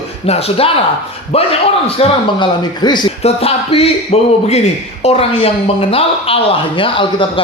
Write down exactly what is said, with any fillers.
Nah, saudara, banyak orang sekarang mengalami krisis. Tetapi begini, orang yang mengenal Allahnya, Alkitab